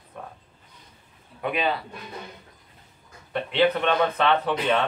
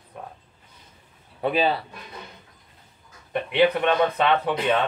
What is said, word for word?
सात हो गया। तो x बराबर सात हो गया